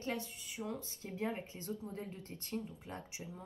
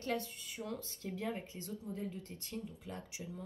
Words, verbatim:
la succion, ce qui est bien avec les autres modèles de tétine, donc là actuellement